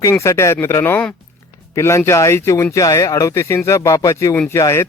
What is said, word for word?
साठी आहेत मित्रांनो. पिल्लांच्या आईची उंची आहे अडतीस इंच, बापाची उंची आहेत